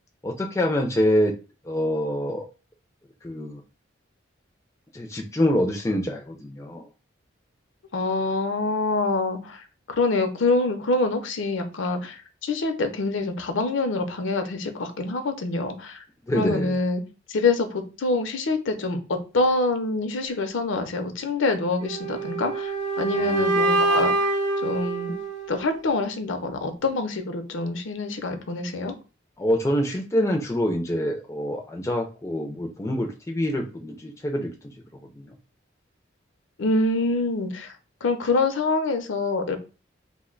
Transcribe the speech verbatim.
어떻게 하면 제 어 그 제 집중을 얻을 수 있는지 알거든요. 아 그러네요. 그럼 그러면 혹시 약간 쉬실 때 굉장히 좀 다방면으로 방해가 되실 것 같긴 하거든요. 네네. 그러면은 집에서 보통 쉬실 때 좀 어떤 휴식을 선호하세요? 뭐 침대에 누워 계신다든가 아니면은 뭔가 좀 더 활동을 하신다거나 어떤 방식으로 좀 쉬는 시간을 보내세요? 어 저는 쉴 때는 주로 인제 어 앉아 갖고 뭘 보는 걸 티비를 보든지 책을 읽든지 그러거든요. 음. 그럼 그런 상황에서